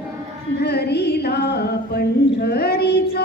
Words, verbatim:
धरिला पंढरीचा